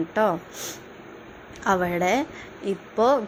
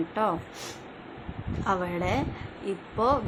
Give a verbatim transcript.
കേട്ടോ. അവിടെ ഇപ്പോൾ